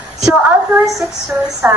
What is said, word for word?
She will outlaw six suicides.